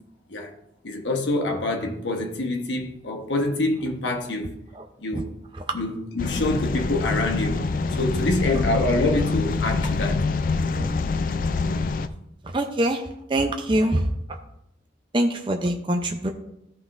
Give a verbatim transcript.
Yeah, it's also about the positivity or positive impact you've you you you've shown to people around you. So to this end, I would love you to add to that. Okay, thank you. Thank you for the contribute